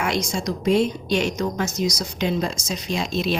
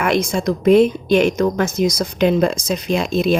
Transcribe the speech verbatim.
A I satu B, yaitu Mas Yusuf dan Mbak Sevia Irian.